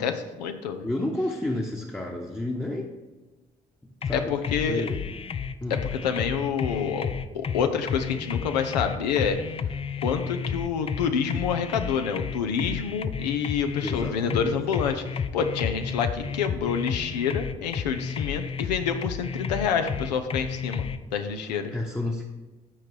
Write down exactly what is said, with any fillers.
É muito. Eu não confio nesses caras, de nem. É porque. É porque também o. Outras coisas que a gente nunca vai saber é quanto que o turismo arrecadou, né? O turismo e o pessoal, os vendedores ambulantes. Pô, tinha gente lá que quebrou lixeira, encheu de cimento e vendeu por cento e trinta reais pro pessoal ficar em cima das lixeiras. Essa eu não sei.